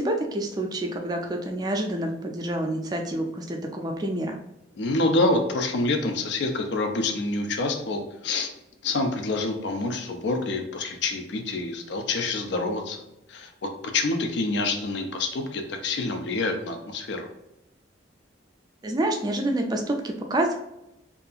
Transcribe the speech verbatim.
Были такие случаи, когда кто-то неожиданно поддержал инициативу после такого примера? Ну да, вот прошлым летом сосед, который обычно не участвовал, сам предложил помочь с уборкой после чаепития и стал чаще здороваться. Вот почему такие неожиданные поступки так сильно влияют на атмосферу? Ты знаешь, неожиданные поступки показывают,